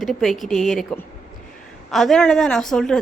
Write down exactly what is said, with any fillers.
போய்கிட்டே இருக்கும். அதனால தான் நான் சொல்கிறது,